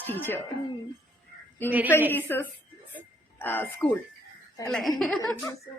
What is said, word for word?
teacher mm. in Saint Jesus uh, school.